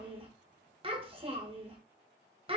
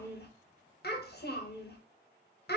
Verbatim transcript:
Up ten.